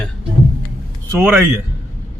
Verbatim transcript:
चोर आई है।